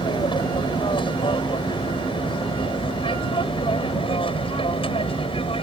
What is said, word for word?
(no speech)